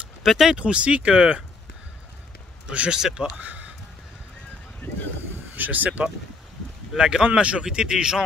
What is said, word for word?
Peut-être aussi que... Je sais pas. Je sais pas. La grande majorité des gens